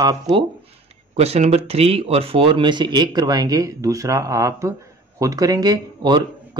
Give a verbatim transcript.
आपको question number three और four में से एक करवाएंगे, दूसरा आप खुद करेंगे और